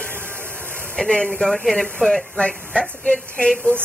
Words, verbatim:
And then go ahead and put, like, that's a good tablespoon.